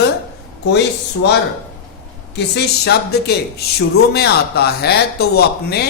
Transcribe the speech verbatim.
कोई स्वर किसी शब्द के शुरू में आता है तो वो अपने